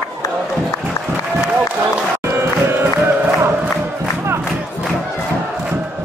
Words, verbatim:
Well done.